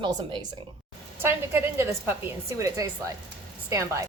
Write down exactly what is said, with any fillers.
Smells amazing. Time to cut into this puppy and see what it tastes like. Stand by.